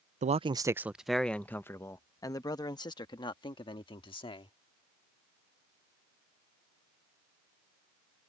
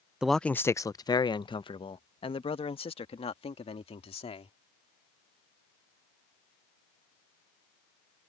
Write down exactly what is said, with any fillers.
The walking sticks looked very uncomfortable, and the brother and sister could not think of anything to say.